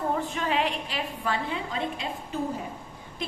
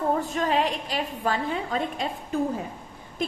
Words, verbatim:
force जो है एक एफ वन है और एक एफ टू है, ठीक